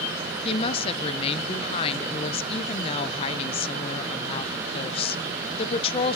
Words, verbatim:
He must have remained behind and was even now hiding somewhere on the course. The patrol